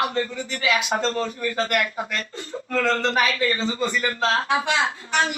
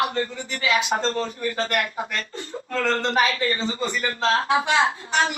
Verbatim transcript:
আপনি কোনোদিন একসাথে মৌসুমীর সাথে একসাথে মনোরঞ্জন নাইট দেখে কিছু বলছিলেন না?